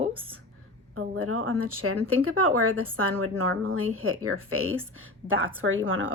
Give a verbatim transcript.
a little on the chin. Think about where the sun would normally hit your face. That's where you want to